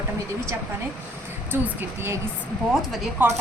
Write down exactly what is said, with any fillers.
cotton ਇਹਦੇ ਵਿੱਚ ਆਪਾਂ ਨੇ ਚੂਜ਼ ਕੀਤੀ ਹੈਗੀ, ਬਹੁਤ ਵਧੀਆ ਕਾਟਨ